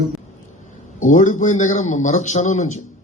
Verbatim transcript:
ఓడిపోయిన దగ్గర మరొక క్షణం నుంచి